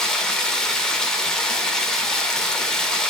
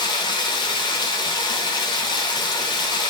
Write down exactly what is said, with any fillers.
(no speech)